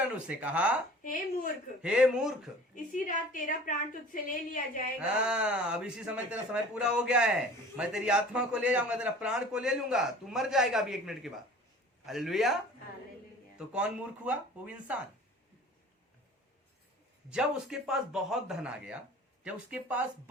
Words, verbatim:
उससे कहा, हे मूर्ख, हे मूर्ख, इसी रात तेरा प्राण तुझसे ले लिया जाएगा। हाँ, अब इसी समय तेरा समय पूरा हो गया है, मैं तेरी आत्मा को ले जाऊंगा, तेरा प्राण को ले लूंगा, तू मर जाएगा अभी एक मिनट के बाद। हालेलुया। तो कौन मूर्ख हुआ? वो इंसान। जब उसके पास बहुत धन आ गया, जब उसके पास